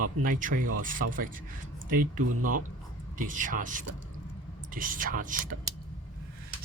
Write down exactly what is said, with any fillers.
of nitrate or sulfate, they do not discharge discharge